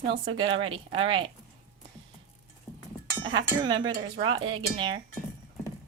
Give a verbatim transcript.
Smells so good already. All right. I have to remember there's raw egg in there.